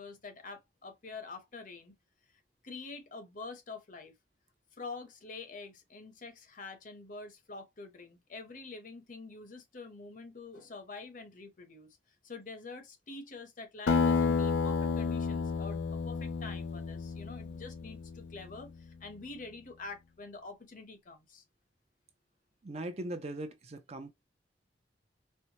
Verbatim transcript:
that ap- appear after rain create a burst of life. Frogs lay eggs, insects hatch, and birds flock to drink. Every living thing uses the moment to survive and reproduce. So deserts teach us that life doesn't need perfect conditions or a perfect time for this. You know, it just needs to clever and be ready to act when the opportunity comes. Night in the desert is a com-